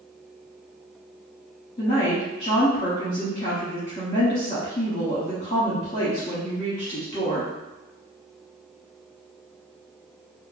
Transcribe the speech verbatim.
To-night John Perkins encountered a tremendous upheaval of the commonplace when he reached his door.